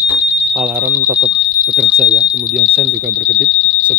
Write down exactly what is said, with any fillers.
alarm tetap bekerja ya. Kemudian sen juga berkedip.